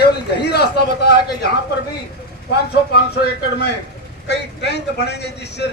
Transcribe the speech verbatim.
केवल यही रास्ता बताया कि यहाँ पर भी पाँच सौ पाँच सौ एकड़ में कई टैंक बनेंगे जिससे